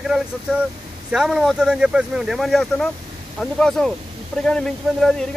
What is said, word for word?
ఎకరాలకు శ్యామలం అవుతుందని చెప్పేసి మేము డిమాండ్ చేస్తున్నాం. అందుకోసం ఇప్పటికైనా మించిపోయింది లేదు.